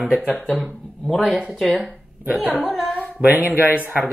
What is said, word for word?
Dekat ke murah ya, Cece ya? Iya, murah. Bayangin guys, harga